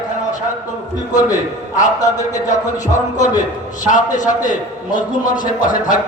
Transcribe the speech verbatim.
করবে, আপনাদেরকে যখন স্মরণ করবে সাথে সাথে মজলুম মানুষের পাশে থাকবে।